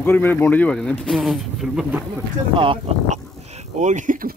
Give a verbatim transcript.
मेरे बोंडे जी बजने और